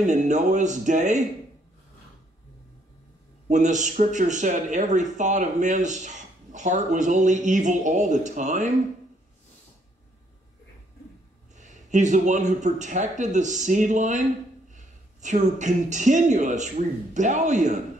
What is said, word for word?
In Noah's day, when the scripture said every thought of man's heart was only evil all the time? He's the one who protected the seed line through continuous rebellion